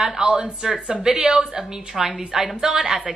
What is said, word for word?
And I'll insert some videos of me trying these items on as I